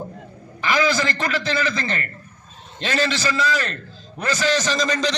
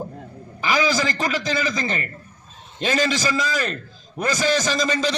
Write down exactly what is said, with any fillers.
ஆலோசனை கூட்டத்தை நடத்துங்கள். ஏனென்று சொன்னால் விவசாய சங்கம் என்பது